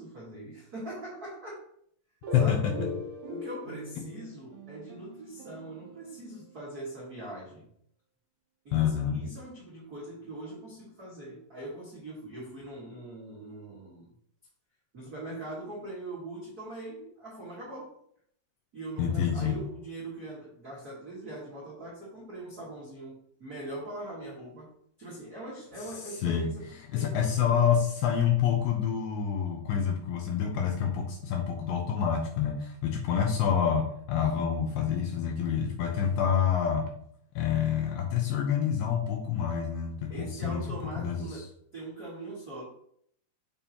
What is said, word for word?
fazer isso. O que eu preciso é de nutrição, eu não preciso fazer essa viagem. Então, assim, isso é um tipo de coisa que hoje eu consigo fazer. Aí eu consegui, eu fui, eu fui num, num, no supermercado, comprei o iogurte e tomei, a fome acabou. E eu não, aí o dinheiro que eu ia gastar três reais de mototáxi, eu comprei um sabãozinho melhor para lavar minha roupa. Tipo assim, é uma, é uma experiência. É só sair um pouco do... Com o exemplo que você deu, parece que é um pouco, sai um pouco do automático, né? Eu, tipo, não é só, ah, vamos fazer isso, fazer aquilo. A gente vai tentar é, até se organizar um pouco mais, né? Esse automático tem um caminho só.